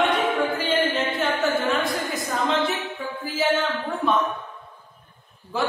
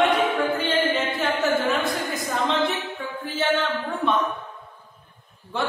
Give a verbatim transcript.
સામાજિક પ્રક્રિયાની વ્યાખ્યા આપતા જણાવશે કે સામાજિક પ્રક્રિયાના મૂળમાં